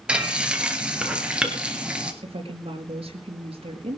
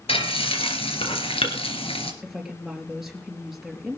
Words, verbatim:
If I get validation from you, start again.